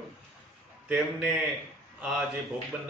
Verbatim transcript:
તેમને આ જે ભોગ બનનાર